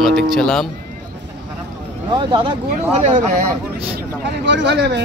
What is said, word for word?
আমরা দেখছিলাম